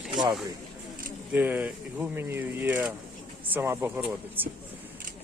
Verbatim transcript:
лаври, де ігуменів є сама Богородиця.